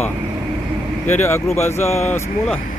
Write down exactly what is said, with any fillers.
Dia ada Agro Bazaar semualah.